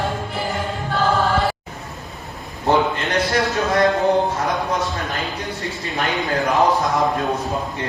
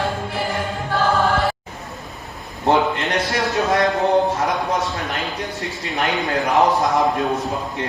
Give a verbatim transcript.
वो N S S जो है वो भारतवर्ष में नाइनटीन सिक्सटी नाइन में राव साहब जो उस वक्त के